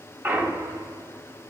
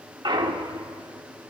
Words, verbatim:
(no speech)